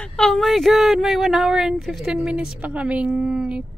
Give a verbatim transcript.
Oh my God! May one hour and fifteen minutes pa kaming